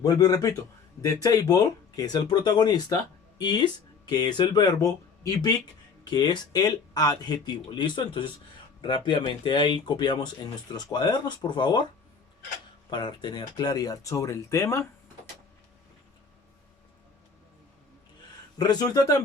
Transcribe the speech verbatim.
Vuelvo y repito. The table, que es el protagonista, is, que es el verbo, y big, que es el adjetivo. ¿Listo? Entonces, rápidamente ahí copiamos en nuestros cuadernos, por favor, para tener claridad sobre el tema. Resulta también